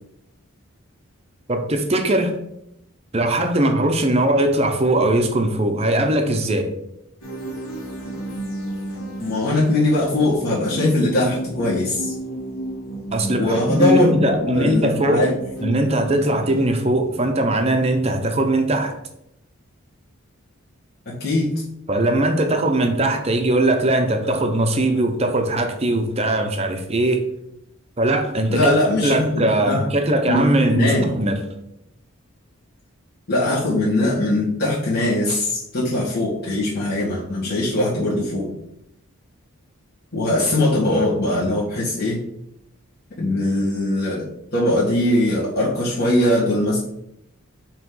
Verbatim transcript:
طب تفتكر لو حد ما معهوش ان هو يطلع فوق او يسكن فوق هيقابلك ازاي؟ ما هو انا كمني بقى فوق فبقى شايف اللي تحت كويس. اصل بحكم ان انت وهدور ان انت على فوق، عارف. ان انت هتطلع تبني فوق، فانت معناه ان انت هتاخد من تحت. اكيد. فلما انت تاخد من تحت يجي يقول لك لا انت بتاخد نصيبي وبتاخد حاجتي وبتاع مش عارف ايه. فلا انت لا كده لا مش شكلك هاخد آه، تحت. شكلك يا عم من ناس. مستثمر. لا هاخد من من تحت ناس تطلع فوق تعيش معايا، ما انا مش هعيش لوحدي برضه فوق. وهقسمها طبقات بقى اللي هو بحيث ايه، ان الطبقة دي ارقى شوية دول مثلا